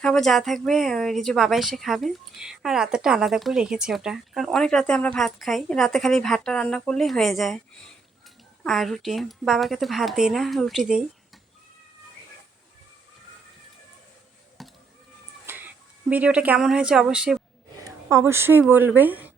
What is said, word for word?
তারপর যা থাকবে রিজু বাবা এসে খাবে। আর রাতেরটা আলাদা করে রেখেছে ওটা, কারণ অনেক রাতে আমরা ভাত খাই, রাতে খালি ভাতটা রান্না করলেই হয়ে যায়। আর রুটি বাবাকে তো ভাত দিই না, রুটি দিই। ভিডিওটা কেমন হয়েছে অবশ্যই অবশ্যই বলবে।